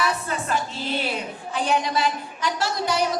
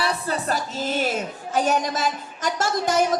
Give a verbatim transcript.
Sa sakit. Ayan naman. At bago tayo mag